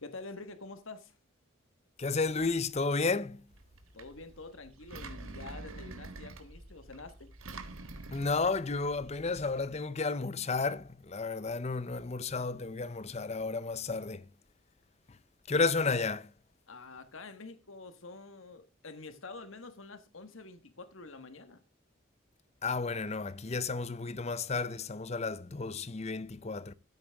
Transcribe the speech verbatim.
¿Qué tal, Enrique? ¿Cómo estás? ¿Qué haces, Luis? ¿Todo bien? Todo bien, todo tranquilo. ¿Ya desayunaste, ya comiste o cenaste? No, yo apenas ahora tengo que almorzar. La verdad no, no he almorzado, tengo que almorzar ahora más tarde. ¿Qué horas son allá? Acá en México son, en mi estado al menos son las once veinticuatro de la mañana. Ah, bueno, no, aquí ya estamos un poquito más tarde, estamos a las dos y veinticuatro.